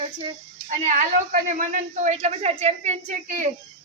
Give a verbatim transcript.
છે અને આલોક અને મનન તો એટલા બધા ચેમ્પિયન છે કે